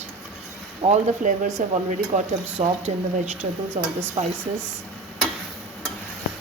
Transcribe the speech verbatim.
All the flavors have already got absorbed in the vegetables, all the spices.